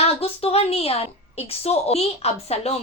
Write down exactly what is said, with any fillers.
Nagustuhan niya igsuon ni Absalom.